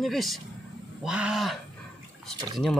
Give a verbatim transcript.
guys. Wah, sepertinya